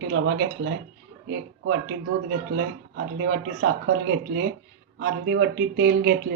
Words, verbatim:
रवा घेतलाय, एक वाटी दूध घेतलंय, अर्धी वाटी साखर घेतली, अर्धी वाटी तेल घेतले,